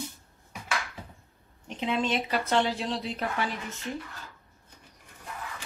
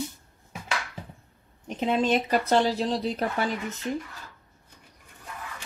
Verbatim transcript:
এখানে আমি এক কাপ চালের জন্য দুই কাপ পানি দিছি।